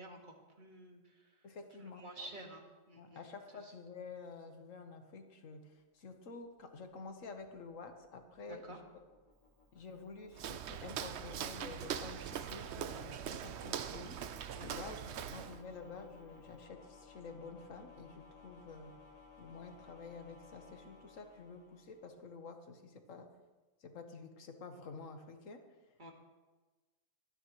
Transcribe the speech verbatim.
encore plus plus Effectivement, moins cher, hein. Mmh à mh, chaque c'est fois que je sûr. vais, heu, je vais en Afrique, je surtout quand j'ai commencé avec le wax, après j'ai D'accord. j'ai voulu incorporer des des produits chimiques et là, quand je vais là-bas, je j'achète chez les bonnes femmes et je trouve, heu, le moyen de travailler avec ça. C'est surtout ça que je veux pousser parce que le wax aussi, c'est pas c'est pas typique, c'est pas vraiment africain. Ouais.